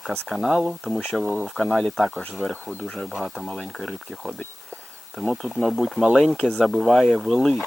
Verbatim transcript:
з каналу, тому що в каналі також зверху дуже багато маленької рибки ходить. Тому тут, мабуть, маленьке забиває велике.